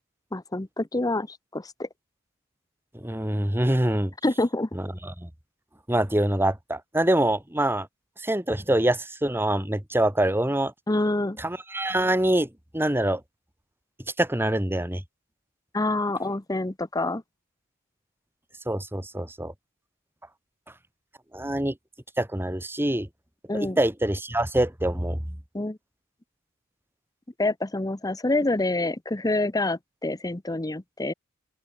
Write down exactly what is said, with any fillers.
まあ、そん時は引っ越して。うーん、まあ、まあっていうのがあった。あ、でも、まあ、銭湯人を癒すのはめっちゃわかる。俺もうん。たまに、なんだろう、行きたくなるんだよね。ああ、温泉とか。そうそうそうそう。たまに行きたくなるし、やっぱ行っうん。たら行ったで幸せって思う。うん。なんかやっぱそのさ、それぞれ工夫があって、銭湯によって。